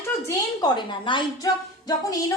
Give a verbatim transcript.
nitrogen করে না, Nitro যখন